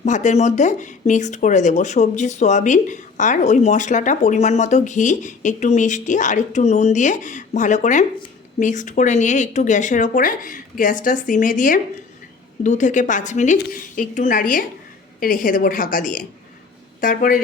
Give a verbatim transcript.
ভাতের মধ্যে মিক্সড করে দেব। সবজি, সয়াবিন আর ওই মশলাটা, পরিমাণ মতো ঘি, একটু মিষ্টি আর একটু নুন দিয়ে ভালো করে মিক্সড করে নিয়ে একটু গ্যাসের ওপরে, গ্যাসটা সিমে দিয়ে দু থেকে পাঁচ মিনিট একটু নাড়িয়ে রেখে দেবো ঢাকা দিয়ে। তারপরে